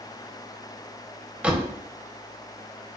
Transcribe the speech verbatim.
(no speech)